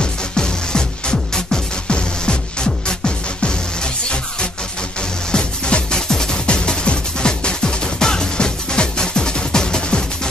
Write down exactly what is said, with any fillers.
(no speech)